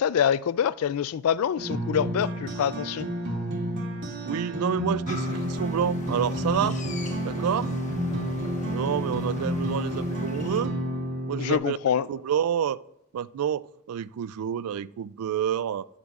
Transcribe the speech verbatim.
T'as des haricots beurre, elles ne sont pas blancs, ils sont couleur beurre, tu feras attention. Oui, non mais moi je décide qu'ils sont blancs. Alors ça va, d'accord. Non mais on a quand même le droit de les appeler comme on veut. Moi je, je comprends. Haricots blancs, euh, maintenant haricots jaunes, haricots beurre.